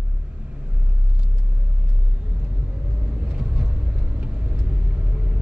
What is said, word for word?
(no speech)